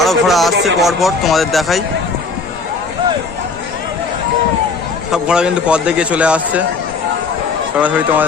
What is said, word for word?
আরো ঘোড়া আসছে পরপর, তোমাদের দেখাই। সব ঘোড়া কিন্তু পথ দেখিয়ে চলে আসছে সরাসরি তোমাদের